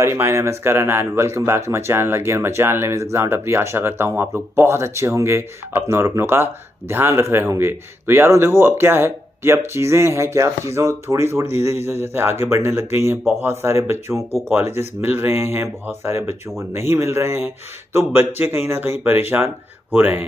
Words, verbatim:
My name is Karan and welcome back to my channel again. My channel name is Exam Tapri. आशा करता हूँ आप लोग बहुत अच्छे होंगे, अपनों और अपनों का ध्यान रख रहे होंगे। तो यारों देखो अब क्या है कि अब चीज़ें हैं कि अब चीज़ों थोड़ी थोड़ी धीरे धीरे जैसे आगे बढ़ने लग गई हैं। बहुत सारे बच्चों को कॉलेजेस मिल रहे हैं, बहुत सारे बच्चों को नहीं मिल रहे हैं, तो बच्चे कहीं ना कहीं परेशान हो रहे हैं।